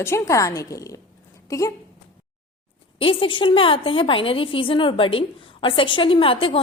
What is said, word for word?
Reproduction कराने के लिए। ठीक है, ए सेक्शुअल में आते हैं बाइनरी फिजन और बडिंग, और सेक्सुअली में आते हैं